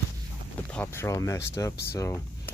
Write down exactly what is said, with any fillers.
the pops are all messed up, so